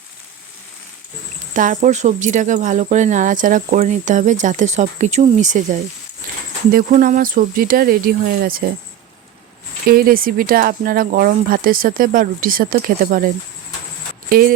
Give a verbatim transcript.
তারপর সবজিটাকে ভালো করে নাড়াচাড়া করে নিতে হবে যাতে সব কিছু মিশে যায়। দেখুন আমার সবজিটা রেডি হয়ে গেছে। এই রেসিপিটা আপনারা গরম ভাতের সাথে বা রুটির সাথে খেতে পারেন। এই